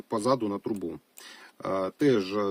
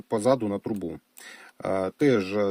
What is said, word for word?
позаду на трубу. Теж